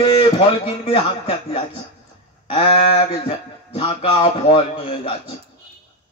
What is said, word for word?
ফল কিনবে হাঁটতে হাঁটতে যাচ্ছে, এক ঝাঁকা ফল নিয়ে যাচ্ছে।